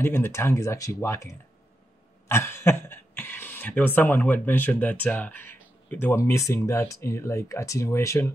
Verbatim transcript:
and even the tongue is actually working. There was someone who had mentioned that uh, they were missing that like attenuation